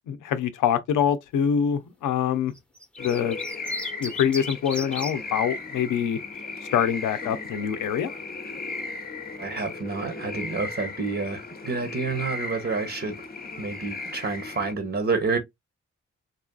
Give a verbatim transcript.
Mm, have you talked at all to, um, the your previous employer now about maybe starting back up in a new area? I have not. I didn't know if that'd be a good idea or not, or whether I should maybe try and find another area.